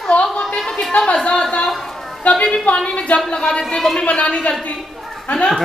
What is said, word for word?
Frog होते हैं तो कितना मजा आता, कभी भी पानी में जंप लगा देते, मम्मी मना नहीं करती है ना।